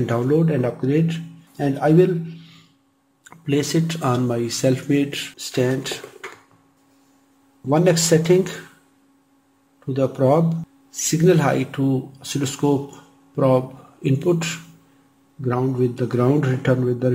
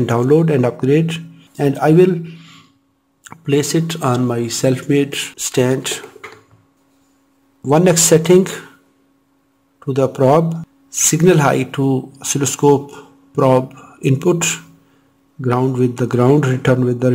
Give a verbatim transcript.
download and upgrade, and I will place it on my self-made stand. One next setting to the probe: signal high to oscilloscope probe input, ground with the ground, return with the